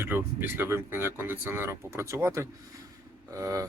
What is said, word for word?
після вимкнення кондиціонера попрацювати.